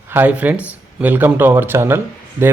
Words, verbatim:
Hi friends, welcome to our channel.